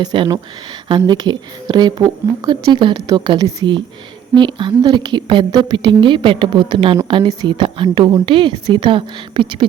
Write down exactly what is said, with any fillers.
చేశాను. అందుకే రేపు ముఖర్జీ గారితో కలిసి మీ అందరికీ పెద్ద పిటింగే పెట్టబోతున్నాను అని సీత అంటూ ఉంటే, సీత పిచ్చి పిచ్చి